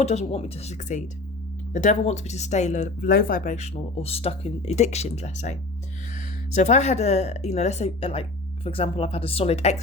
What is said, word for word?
God doesn't want me to succeed. The devil wants me to stay low, low vibrational or stuck in addictions, let's say. So if I had a, you know, let's say, like, for example, I've had a solid exercise